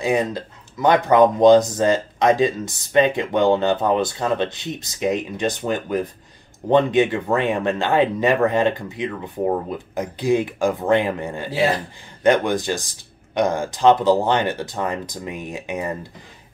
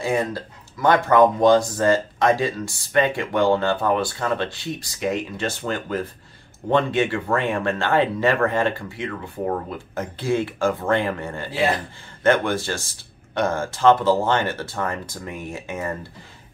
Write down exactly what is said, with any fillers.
And my problem was is that I didn't spec it well enough. I was kind of a cheapskate and just went with one gig of RAM, and I had never had a computer before with a gig of RAM in it. Yeah. And that was just uh, top of the line at the time to me. And